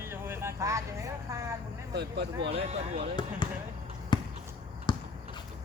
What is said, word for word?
เปิดเปิดหัวเลยเปิดหัวเลย